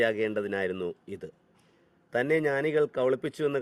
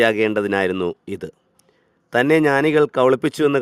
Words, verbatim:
യാകേണ്ടതിനായിരുന്നു ഇത്. തന്നെ ജ്ഞാനികൾ കബളിപ്പിച്ചു എന്ന്